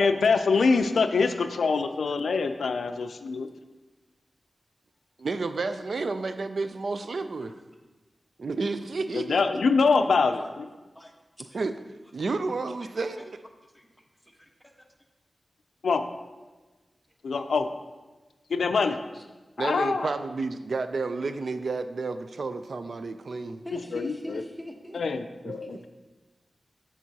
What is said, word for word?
had Vaseline stuck in his controller for last time, so shoot. Nigga, Vaseline will make that bitch more slippery. That, you know about it. You the one who said it. Come on. We gonna, oh, get that money. That nigga ah. probably be goddamn licking his goddamn controller talking about it clean. Hey.